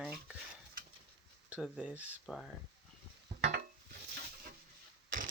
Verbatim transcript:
to this part.